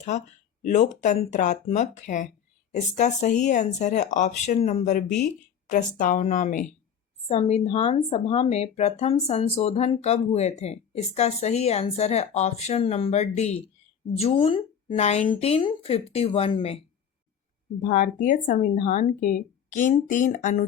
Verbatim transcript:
व्यवस्था लोकतंत्रात्मक है। इसका सही आंसर है ऑप्शन नंबर बी, प्रस्तावना में। संविधान सभा में प्रथम संशोधन कब हुए थे? इसका सही आंसर है ऑप्शन नंबर डी, जून उन्नीस सौ इक्यावन में। भारतीय संविधान के किन तीन अनु